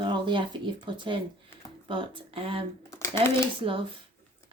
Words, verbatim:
all the effort you've put in. But um, there is love.